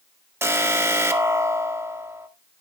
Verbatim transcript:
(no speech)